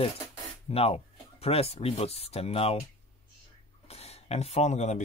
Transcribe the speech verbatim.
Now press reboot system now, and phone gonna be